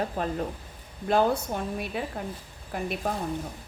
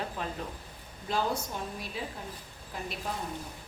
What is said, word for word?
பல்லு. Blouse one metre கண் கண்டிப்பாக வந்துடும்.